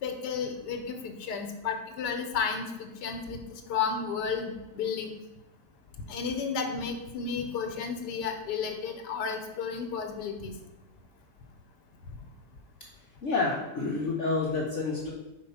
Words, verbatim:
speculative fictions, particularly science fictions with strong world building. Anything that makes me questions rea- related or exploring possibilities. Yeah, uh, that's an inst-